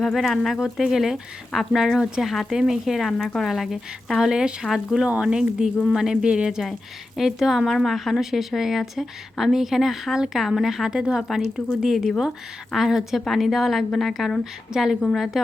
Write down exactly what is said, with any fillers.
এভাবে রান্না করতে গেলে আপনার হচ্ছে হাতে মেখে রান্না করা লাগে, তাহলে এর স্বাদগুলো অনেক দ্বিগুণ মানে বেড়ে যায়। এই তো আমার মাখানো শেষ হয়ে গেছে। আমি এখানে হালকা মানে হাতে ধোয়া পানিটুকু দিয়ে দিব, আর হচ্ছে পানি দেওয়া লাগবে না, কারণ জালি কুমড়াতে